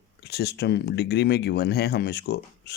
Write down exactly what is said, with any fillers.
system degree में given है, हम इसको